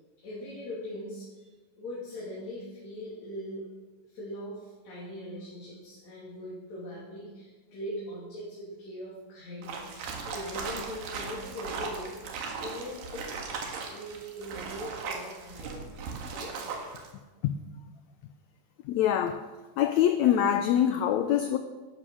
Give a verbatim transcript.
Everyday routines would suddenly feel l- full of tiny relationships and would probably treat objects with care of kindness. So everything, everything every day, even if we never tried hard. Yeah, I keep imagining how this would